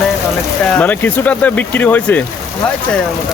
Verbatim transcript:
অনেকটা মানে কিছুটাতে বিক্রি হয়েছে হয়েছে